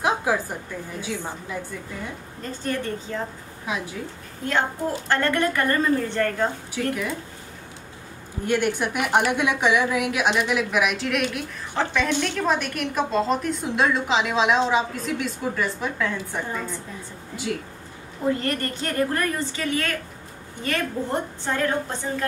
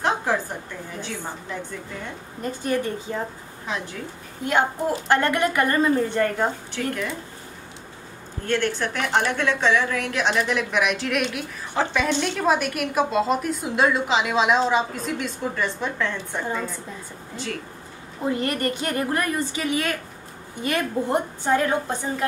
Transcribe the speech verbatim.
का कर सकते हैं। जी मैम, नेक्स्ट देखते हैं। नेक्स्ट ये देखिए आप। हाँ जी, ये आपको अलग अलग कलर में मिल जाएगा। ठीक है, ये देख सकते हैं अलग अलग कलर रहेंगे, अलग अलग वैरायटी रहेगी और पहनने के बाद देखिए इनका बहुत ही सुंदर लुक आने वाला है और आप किसी भी इसको ड्रेस पर पहन सकते हैं। पहन सकते हैं जी। और ये देखिए रेगुलर यूज के लिए ये बहुत सारे लोग पसंद कर